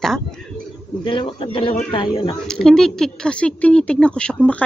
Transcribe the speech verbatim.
laptop? Dalawa ka dalawa tayo na. Hindi, kasi tinitignan ko siya kung maka